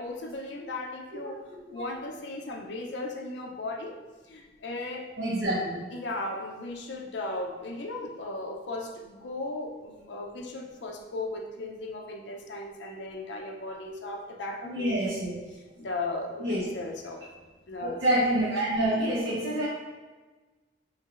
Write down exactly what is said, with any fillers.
also believe that if you want to see some results in your body, uh, Exactly. yeah, we should, uh, you know, uh, first go, uh, we should first go with cleansing of intestines and the entire body. So after that, we will get Yes, yes, the yes. results of the Exactly, ma'am. And uh, yes, exercise